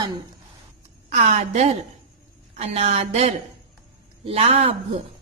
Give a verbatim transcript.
आदर, अनादर, लाभ,